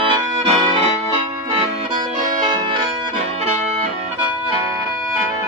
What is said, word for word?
(no speech)